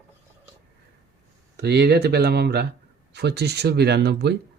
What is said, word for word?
তো এই রেটে পেলাম আমরা পঁচিশশো বিরানব্বই